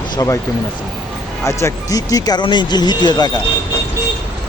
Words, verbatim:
সবাই কেমন আছেন? আচ্ছা, কি কি কারণে ইঞ্জিন হিট হয়ে থাকা?